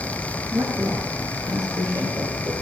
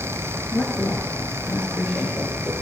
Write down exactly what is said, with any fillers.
Gracias.